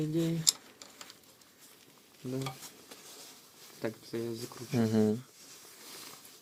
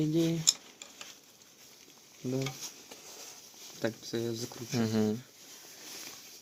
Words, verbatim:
Ідея. Да. Так, все, я закручу. Угу.